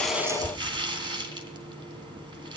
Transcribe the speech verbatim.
(no speech)